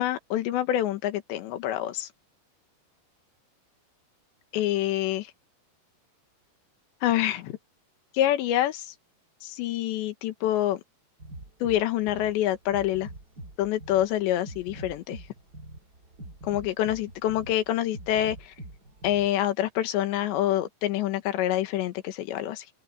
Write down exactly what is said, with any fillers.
última, última pregunta que tengo para vos. Eh, a ver, ¿qué harías si tipo tuvieras una realidad paralela donde todo salió así diferente? Como que conociste, como que conociste eh, a otras personas o tenés una carrera diferente, qué sé yo, algo así.